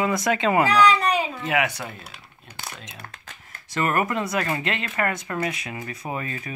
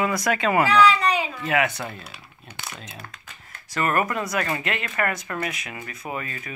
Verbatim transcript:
On the second one. No, no, you're not. Yes, I am. Yes, I am. So we're opening the second one. Get your parents' permission before you do